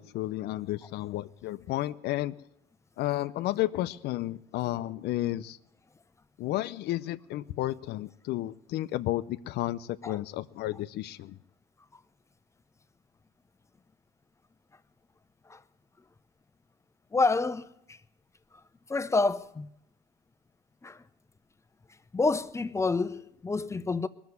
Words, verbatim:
truly understand what your point. And um, another question um, is why is it important to think about the consequence of our decision? Well, first off, most people, most people don't.